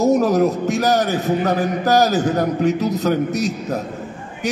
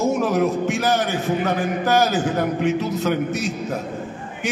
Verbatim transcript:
Uno de los pilares fundamentales de la amplitud frentista